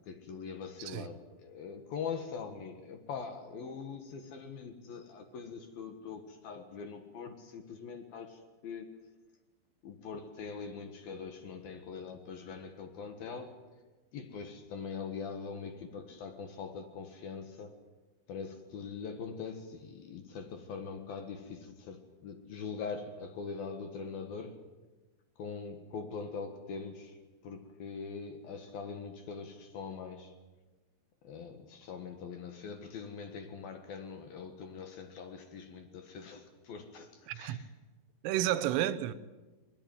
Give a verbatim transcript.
que aquilo ia Sim. vacilar. Eh, Com a Xiaomi, epá, eu sinceramente há coisas que eu estou a gostar de ver no Porto, simplesmente acho que o Porto tem ali muitos jogadores que não têm qualidade para jogar naquele plantel e depois também aliado a uma equipa que está com falta de confiança, parece que tudo lhe acontece e, e, de certa forma é um bocado difícil de, cer- de julgar a qualidade do treinador com, com o plantel que temos, porque acho que há ali muitos jogadores que estão a mais, eh, especialmente ali na defesa. A partir do momento em que o Marcano é o teu melhor central, isso diz muito da defesa do Porto. Exatamente.